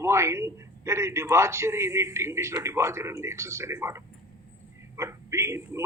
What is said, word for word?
mind, there is debauchery in it. English lo debauchery and excess any matter. But being